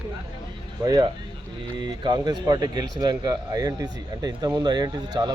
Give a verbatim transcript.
భయ్యా ఈ కాంగ్రెస్ పార్టీ గెలిచినాక ఐఎన్టీసీ అంటే ఇంతకుముందు ఐఎన్టీసీ చాలా